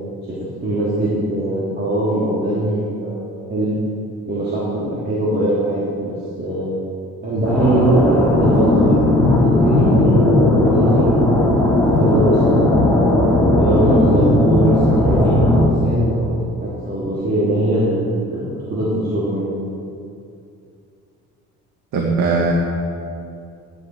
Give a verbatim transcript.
شفت المسجد آه، اه موجودة هنا حاجة، والمصح حاجة قريبة عادي، بس آه، عايزين نفكر ممكن يكون ننزل في المدرسة، ولو ننزل هيكون مثلا رايحين مدرسات، هتسوي اللي هي بت- بتقود الفصول يعني. طب